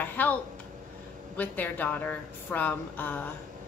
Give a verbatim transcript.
help with their daughter from uh,